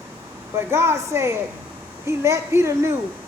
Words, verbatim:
But God said, he let Peter knew